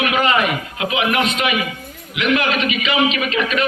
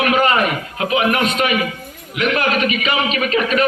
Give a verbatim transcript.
Merai, apa announced time. Lengmah kita kikam kita kedau.